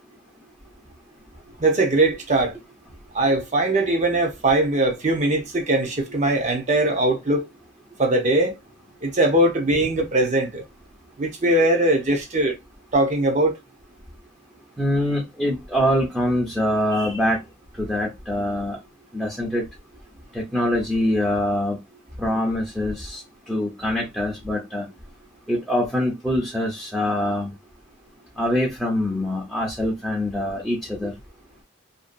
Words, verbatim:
That's a great start. I find that even a five a few minutes can shift my entire outlook for the day. It's about being present, which we were uh, just uh, talking about. Mm, it all comes uh, back to that, uh, doesn't it? Technology uh, promises to connect us, but uh, it often pulls us uh, away from uh, ourselves and uh, each other.